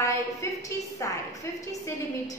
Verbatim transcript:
by fifty side, fifty centimeter